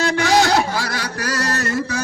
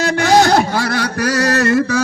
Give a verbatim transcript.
Bharat